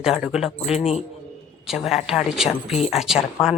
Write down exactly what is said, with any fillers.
ఐదు అడుగుల పులిని వేటాడి చంపి ఆ చర్మాన్ని